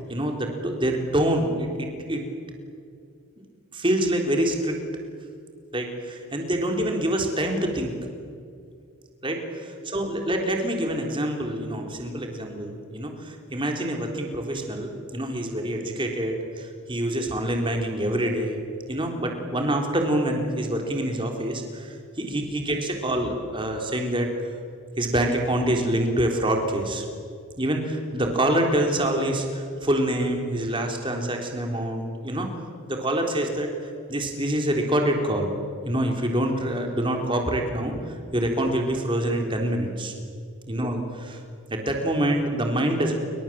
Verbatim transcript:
You know, the, their tone, it, it, it feels like very strict, right? And they don't even give us time to think, right? So let, let me give an example, you know, simple example. You know, imagine a working professional, you know, he is very educated, he uses online banking every day, you know, but one afternoon when he's working in his office, he, he, he gets a call uh, saying that his bank account is linked to a fraud case. Even the caller tells all his full name, his last transaction amount, you know, the caller says that this, this is a recorded call. You know, if you don't uh, do not cooperate now, your account will be frozen in ten minutes. You know, at that moment, the mind doesn't